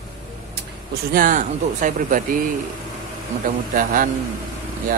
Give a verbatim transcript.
Khususnya untuk saya pribadi, mudah-mudahan ya